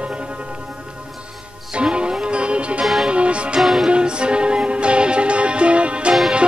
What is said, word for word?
Swinging together, stronger, so imagine what they're